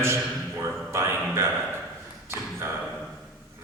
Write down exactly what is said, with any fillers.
or buying back to, uh,